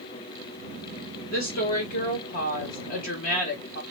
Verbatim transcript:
This story girl paused, a dramatic pause.